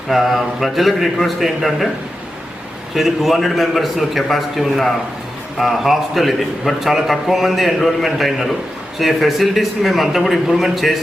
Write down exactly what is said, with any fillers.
ప్రజలకు రిక్వెస్ట్ ఏంటంటే, సో ఇది టూ హండ్రెడ్ మెంబర్స్ కెపాసిటీ ఉన్న హాస్టల్ ఇది, బట్ చాలా తక్కువ మంది ఎన్రోల్మెంట్ అయినారు. సో ఈ ఫెసిలిటీస్ని మేము అంతా కూడా ఇంప్రూవ్మెంట్ చేసి